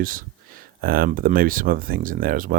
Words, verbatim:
Um, but there may be some other things in there as well.